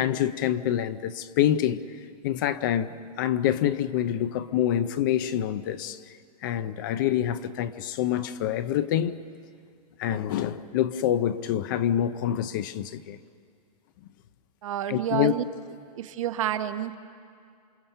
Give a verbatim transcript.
Anju temple and this painting. In fact, I'm I'm definitely going to look up more information on this. And I really have to thank you so much for everything and uh, look forward to having more conversations again. Uh, Thank you. really, if you had any